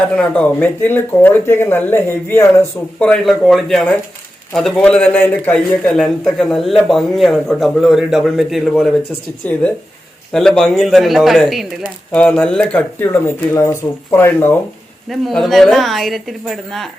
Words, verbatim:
കേട്ടോ. Material quality ഒക്കെ നല്ല ഹെവിയാണ്, സൂപ്പർ ആയിട്ടുള്ള ക്വാളിറ്റിയാണ്. അതുപോലെ തന്നെ അതിന്റെ കൈയൊക്കെ ലെങ്ത് ഒക്കെ നല്ല ഭംഗിയാണ് കേട്ടോ. ഡബിൾ ഒരു ഡബിൾ മെറ്റീരിയൽ പോലെ വെച്ച് സ്റ്റിച്ച് ചെയ്ത് നല്ല ഭംഗിയിൽ തന്നെ ഉണ്ടാവും അല്ലേ. ആ നല്ല കട്ടിയുള്ള മെറ്റീരിയൽ ആണ്, സൂപ്പർ ആയിട്ടുണ്ടാവും. അതുപോലെ ആയിരത്തിൽ പെടുന്ന